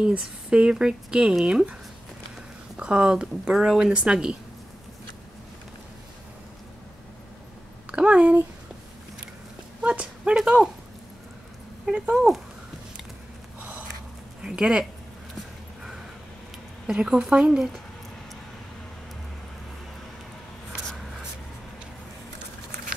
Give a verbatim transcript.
his favorite game called Burrow in the Snuggie. Come on, Annie. What? Where'd it go? Where'd it go? Oh, there, get it. Better go find it.